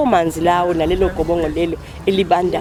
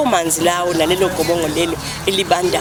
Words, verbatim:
Umanzi lawo nalelo gobongo lelo elibanda